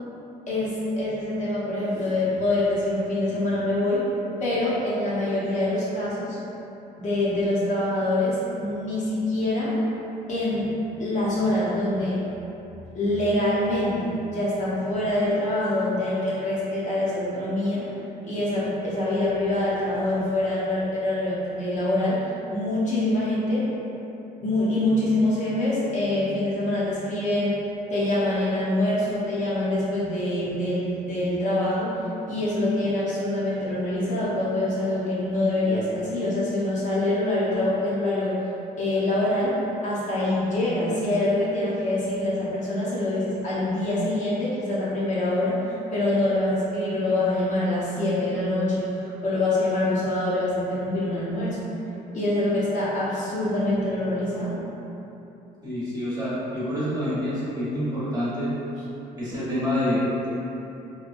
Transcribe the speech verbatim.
es, es ese tema, por ejemplo, de poder decir un fin de semana me voy, pero en la mayoría de los casos de, de los trabajadores, ni siquiera en las horas donde legalmente ya están fuera del trabajo, donde hay que respetar esa autonomía y esa, esa vida privada del trabajador fuera del hor- el horario eh, laboral, muchísima gente mu- y muchísimos jefes eh, fin de semana te escriben, te llaman en almuerzo, te llaman después de, del, del trabajo y eso lo tienen absurdamente normalizado cuando es algo que no debería ser así. O sea, si uno sale del horario, traba- del horario eh, laboral, hasta ahí llega. Si hay algo que tienes que decirle a esa persona, se lo dices al día siguiente, quizás a primera hora, pero no le vas a escribir o lo vas a llamar a las siete de la noche o lo vas a llamar un sábado, le vas a interrumpir un almuerzo. Y es algo que está absurdamente normalizado. Sí, sí, o sea, yo por eso también pienso que es importante ese tema de